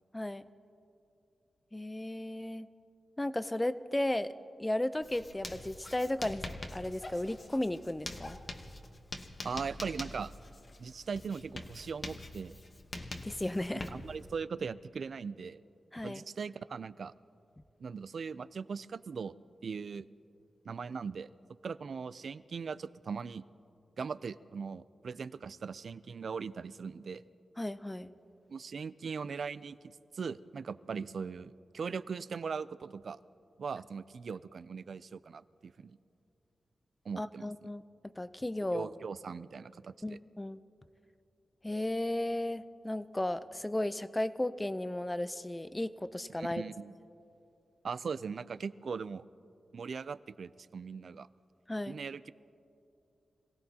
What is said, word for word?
はい。へえ。なんかそれってやる時ってやっぱ自治体とかにあれですか、売り込みに行くんですか？ああ、やっぱりなんか自治体っていうのも結構腰重くて、ですよね。あんまりそういうことやってくれないんで、やっぱ自はい。治体からなんか、なんだろう、そういう町おこし活動っていう名前なんで、そこからこの支援金がちょっとたまに頑張ってこのプレゼントとかしたら支援金が降りたりするんで、はいはい。この支援金を狙いに行きつつ、なんかやっぱりそういう協力してもらうこととかは、その企業とかにお願いしようかなっていうふうに思あってますね。あ、やっぱ企業。業協賛みたいな形で。うんうん、へえ、なんかすごい社会貢献にもなるし、いいことしかないですね。あ、そうですね。なんか結構でも盛り上がってくれて、しかもみんなが。はい。みんなやる気